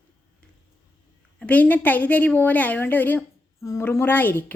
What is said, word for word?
അപ്പോൾ പിന്നെ തരി തരി പോലെ ആയതുകൊണ്ട് ഒരു മുറുമുറായിരിക്കും.